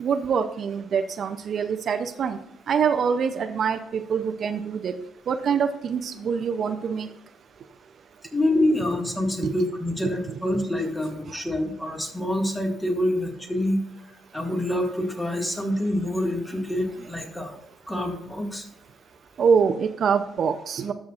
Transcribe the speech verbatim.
Woodworking, that sounds really satisfying. I have always admired people who can do that. What kind of things would you want to make? Maybe uh, some simple furniture at first, like a bookshelf or a small side table. Eventually, I would love to try something more intricate, like a carved box. Oh, a carved box.